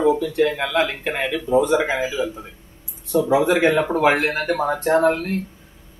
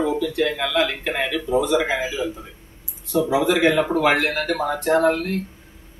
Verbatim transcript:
Open చేయగలన link అనేది browser కి అనేది వెళ్తది. సో బ్రౌజర్ కి వెళ్ళినప్పుడు వాళ్ళు ఏంటంటే మన ఛానల్ ని